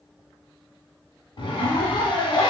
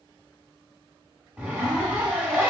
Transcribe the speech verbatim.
(no speech)